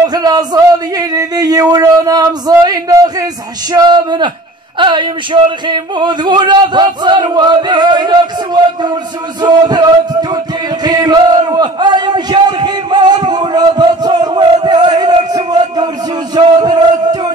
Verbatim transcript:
خلاصة يجدي ورانا مصاين داخل حشامنا أيم شارخي مذونا تتصر وذي نقص ودرس وزودرات توتي القمار أيم شارخي مذونا تتصر وذي نقص ودرس وزودرات